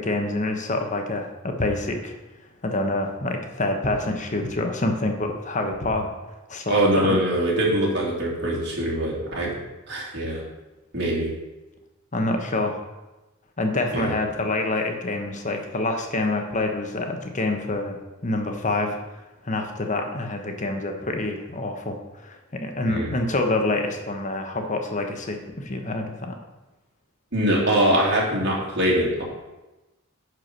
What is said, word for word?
games, and it's sort of like a, a basic, I don't know, like third person shooter or something, but with Harry Potter. So, oh no, no, no, it didn't look like a third person shooter, but I, yeah, maybe. I'm not sure. I definitely had the late later games. Like the last game I played was uh, the game for number five, and after that I had the games that are pretty awful. And mm. until the latest one, uh, Hogwarts Legacy, if you've heard of that. No, uh, I have not played it.